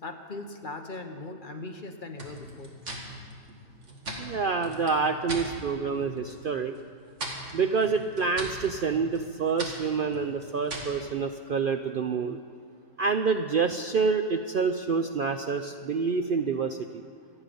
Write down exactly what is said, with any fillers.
that feels larger and more ambitious than ever before. Yeah, the Artemis program is historic because it plans to send the first woman and the first person of color to the moon. And the gesture itself shows NASA's belief in diversity.